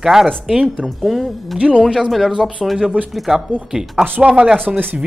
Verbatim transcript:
caras entram como de longe as melhores opções e eu vou explicar por quê. A sua avaliação nesse vídeo